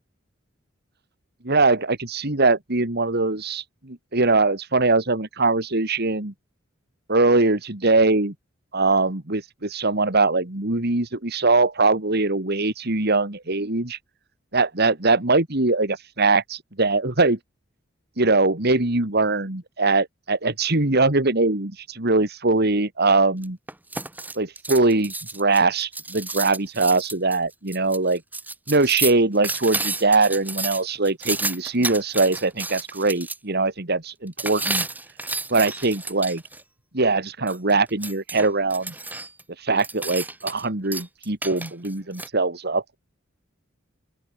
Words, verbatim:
Yeah, I, I could see that being one of those, you know, it's funny, I was having a conversation earlier today um with with someone about like movies that we saw probably at a way too young age. That that that might be like a fact that like, you know, maybe you learned at at, at too young of an age to really fully um like fully grasp the gravitas of that, you know, like no shade like towards your dad or anyone else like taking you to see those sites. I think that's great. You know, I think that's important. But I think like, yeah, just kind of wrapping your head around the fact that like a hundred people blew themselves up.